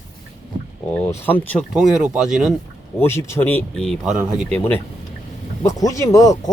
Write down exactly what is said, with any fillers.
어, 삼척 동해로 빠지는 오십 천이 이 발원하기 때문에 뭐 굳이 뭐